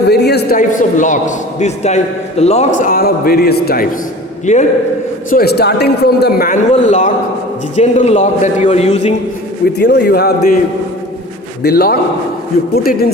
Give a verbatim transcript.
various types of locks. This type, the locks are of various types. Clear? So starting from the manual lock, the general lock that you are using with, you know, you have the the lock, you put it in